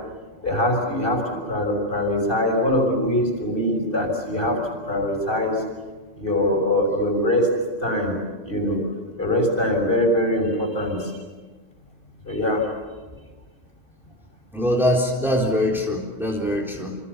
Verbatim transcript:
There has to, you have to prior- prioritize. One of the ways to me is that you have to prioritize your uh, your rest time. You know, your rest time very very important. So yeah. Well, that's that's very true. That's very true.